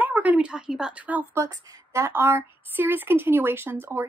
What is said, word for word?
Today we're going to be talking about twelve books that are series continuations or